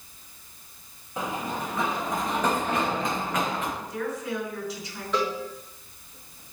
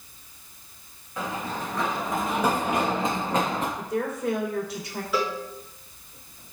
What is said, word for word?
Their failure to train